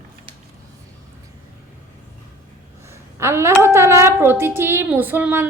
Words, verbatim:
আল্লাহ তাআলা প্রতিটি মুসলমান